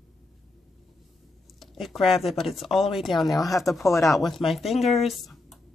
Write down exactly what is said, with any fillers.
It grabbed it, but it's all the way down now. I'll have to pull it out with my fingers.